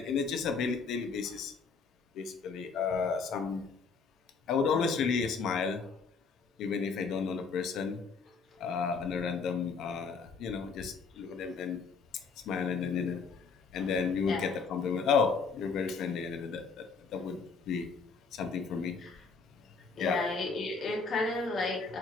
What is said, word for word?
And it's just a daily, daily basis, basically. Uh, some I would always really smile, even if I don't know the person, uh, on a random, uh, you know, just look at them and smile, and then, you know, and then you would Yeah. get a compliment. Oh, you're very friendly, and then that, that, that would be something for me. Yeah. Yeah, you, you, you kind of like